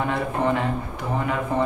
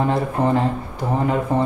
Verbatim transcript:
honour phone है तो honour phone